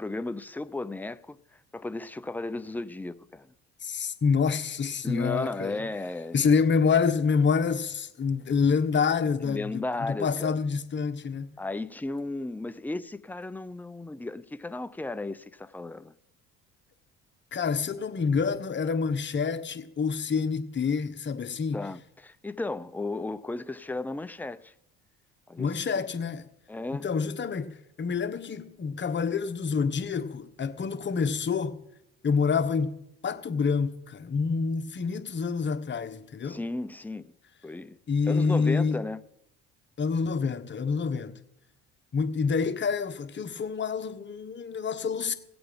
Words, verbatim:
programa do Seu Boneco pra poder assistir o Cavaleiros do Zodíaco, cara. Nossa Senhora, Não, cara. é Isso aí, memórias, memórias lendárias da- do, do lendárias, passado cara. distante, né? Aí tinha um. Mas esse cara eu não, não, não liga. Que canal que era esse que você tá falando? Cara, se eu não me engano, era Manchete ou C N T, sabe assim? Tá. Então, o, o coisa que eu assisti era na Manchete. Ali eu assisti. Manchete, né? É. Então, justamente, eu me lembro que o Cavaleiros do Zodíaco, eh, quando começou, eu morava em Pato Branco, cara, um infinitos anos atrás, entendeu? Sim, sim. Foi anos noventa, E né? anos noventa, anos noventa. Muito, e daí, cara, aquilo foi um, alu- um negócio alucinante.